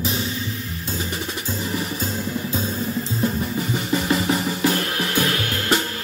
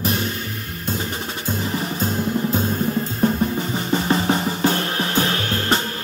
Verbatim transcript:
(no speech)